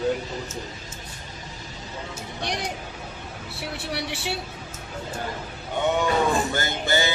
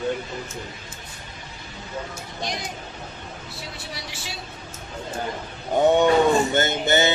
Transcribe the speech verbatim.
Get it. Shoot what you wanted to shoot. Oh, bang, bang.